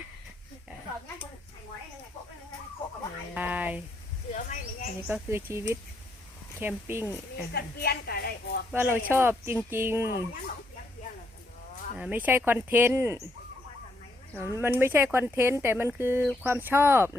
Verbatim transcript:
ใช่อันนี้ก็คือชีวิตแคมปิ้งว่าเราชอบจริงๆไม่ใช่คอนเทนต์มันไม่ใช่คอนเทนต์แต่มันคือความชอบ